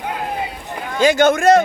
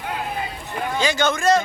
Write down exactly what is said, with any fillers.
ए गौरव